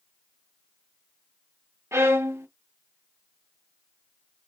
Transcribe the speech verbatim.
(no speech)